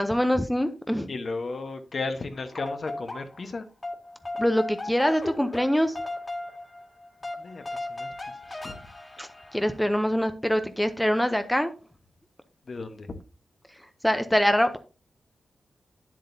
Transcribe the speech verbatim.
Más o menos sí. Y luego, ¿qué al final que vamos a comer? ¿Pizza? Pues lo que quieras de tu cumpleaños. Eh, pues unas pizzas. ¿Quieres pedir nomás unas? ¿Pero te quieres traer unas de acá? ¿De dónde? O sea, estaría raro